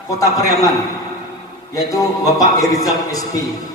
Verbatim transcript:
Kota Pariaman, yaitu Bapak Irizal S P.